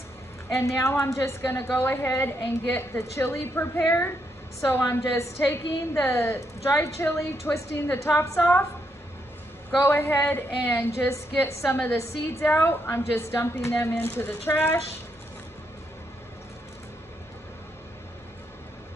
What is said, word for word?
And now I'm just gonna go ahead and get the chili prepared. So I'm just taking the dried chili, twisting the tops off. Go ahead and just get some of the seeds out. I'm just dumping them into the trash.